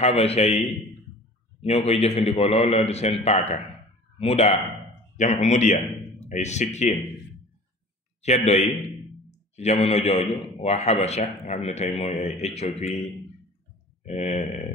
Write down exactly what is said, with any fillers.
xabasa yi ñoo koy jëfandikoo loolu di seen paaka mudaa jamu mudiya ay sikkiin ceddo yi ci jamono jooju waa xabasa nga xam ne tey mooy ay Éthiopie